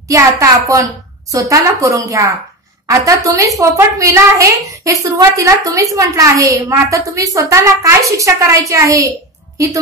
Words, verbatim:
ती आता आपण स्वतःला करून घ्या. आता तुम्हीच पोपट मेला आहे हे सुरुवातीला तुम्हीच म्हटलं आहे, मग आता तुम्ही स्वतःला काय शिक्षा करायची आहे ही